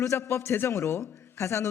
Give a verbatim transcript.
근로자법 제정으로 가사노